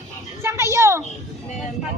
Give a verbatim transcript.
Saan kayo?